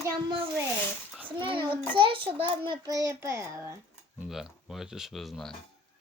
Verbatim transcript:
Я малий. Це мене оце, що ми перепили. Так, да, бачиш, ви знаєте.